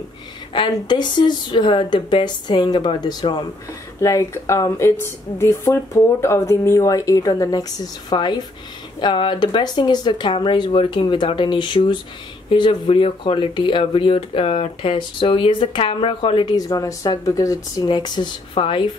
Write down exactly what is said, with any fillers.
And this is uh, the best thing about this ROM. Like um, it's the full port of the M I U I eight on the Nexus five. Uh, the best thing is the camera is working without any issues. Here's a video quality, a uh, video uh, test. So yes, the camera quality is gonna suck because it's the Nexus five.